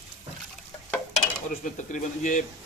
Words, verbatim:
और उसमें तकरीबन ये